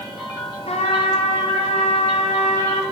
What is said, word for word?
(no speech)